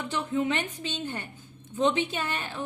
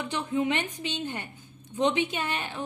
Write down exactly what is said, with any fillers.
जो humans being है वो भी क्या है,